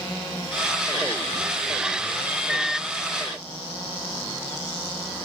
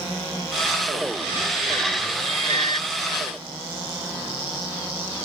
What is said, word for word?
(no speech)